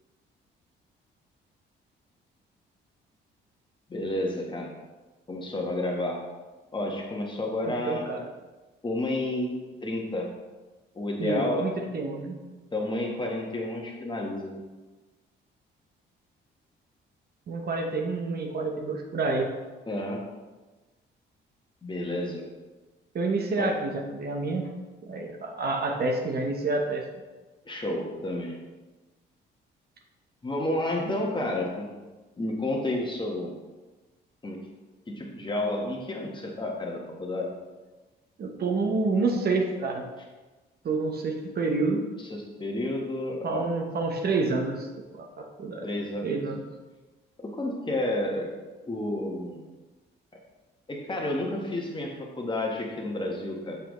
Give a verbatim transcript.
Beleza, cara. Começou a gravar. Ó, a gente começou Começou, agora cara. uma e trinta. O Boa, uma e ideal, trinta e um, né? então uma e quarenta e um a gente finaliza. uma e quarenta e um, uma e quarenta e dois por aí. Aham. Beleza. Eu iniciei aqui, já tem a minha. A, a teste, já iniciei a teste. Show, também. Vamos lá então, cara. Me conta aí sobre que tipo de aula, em que ano que você tá, cara, da faculdade? Eu tô no, no sexto, cara. Tô no sexto período. Sexto período? Faz uns três anos. Faculdade. Três anos? Três anos. Então, quanto que é o... É, cara, eu nunca fiz minha faculdade aqui no Brasil, cara.